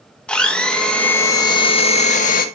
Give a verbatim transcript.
(no speech)